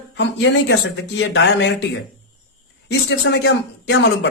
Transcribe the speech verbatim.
हम ये नहीं कह सकते कि ये डायमैग्नेटिक है। इस स्टेप से हमें क्या क्या मालूम पड़ता है?